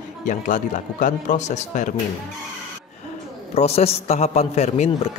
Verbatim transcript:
yang telah dilakukan proses fermin. Proses tahapan fermin berkaitan